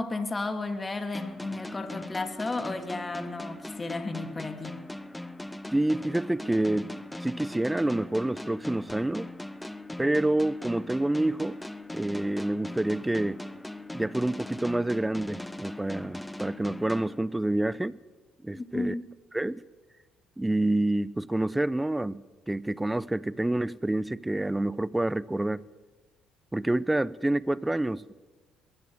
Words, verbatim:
¿Pensado volver de, en el corto plazo o ya no quisieras venir por aquí? Sí, fíjate que sí quisiera a lo mejor los próximos años, pero como tengo a mi hijo, eh, me gustaría que ya fuera un poquito más de grande, ¿no? para, para que nos fuéramos juntos de viaje, este, uh-huh. y pues conocer, ¿no? Que, que conozca, que tenga una experiencia que a lo mejor pueda recordar, porque ahorita tiene cuatro años.